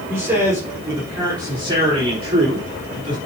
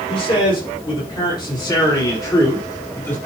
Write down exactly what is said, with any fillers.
He says with apparent sincerity and truth